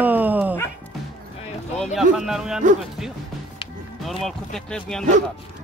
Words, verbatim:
Doğum yapanlar uyandı gösteriyor. Normal köpekler bu yanda kaldı.